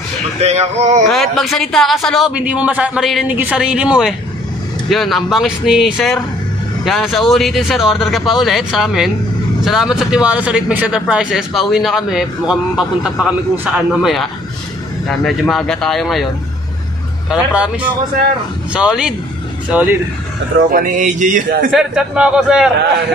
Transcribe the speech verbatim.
Tenga ko. Kahit magsalita ka sa loob, hindi mo maririnig yung sarili mo eh. Yun, ang bangis ni sir. Yan, sa ulitin sir, order ka pa ulit sa amin. Salamat sa tiwala sa Rhythmix Enterprises. Pauwi na kami, mukhang papunta pa kami kung saan mamaya. Yan, medyo maaga tayo ngayon. Pero sir, promise ako, sir. Solid. Solid. Katropa ni A J yun. Sir, chat mo ako, sir.